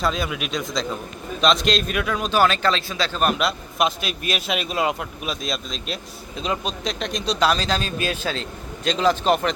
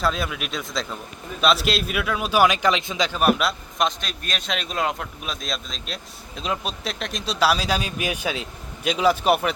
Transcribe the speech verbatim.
শাড়ি আমরা ডিটেলসে দেখাবো। তো আজকে এই ভিডিওটার মধ্যে অনেক কালেকশন দেখাবো আমরা। ফার্স্টে বিয়ের শাড়িগুলোর অফারগুলো দিই আপনাদেরকে। এগুলোর প্রত্যেকটা কিন্তু দামি দামি বিয়ের শাড়ি, যেগুলো আজকে অফারে